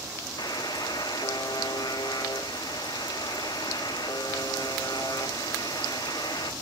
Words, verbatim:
(no speech)